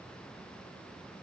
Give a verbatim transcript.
(no speech)